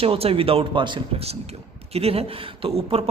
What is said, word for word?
होता है without partial fraction के। क्लियर है। तो ऊपर